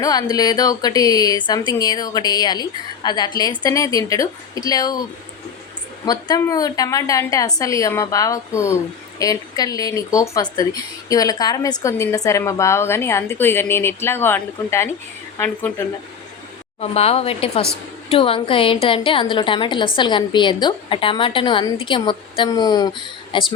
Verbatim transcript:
అందులో ఏదో ఒకటి సంథింగ్ ఏదో ఒకటి వేయాలి, అది అట్లా వేస్తేనే తింటాడు. ఇట్లా మొత్తం టమాటా అంటే అస్సలు ఇక మా బావకు ఎక్కడ లేని కోపం వస్తుంది. ఇవాళ కారం వేసుకొని తిన్నా సరే మా బావ, కానీ అందుకు ఇక నేను ఎట్లాగో వండుకుంటా అని అనుకుంటున్నా. మా బావ పెట్టే ఫస్ట్ వంక ఏంటంటే అందులో టమాటాలు అస్సలు కనిపించద్దు. ఆ టమాటాను అందుకే మొత్తము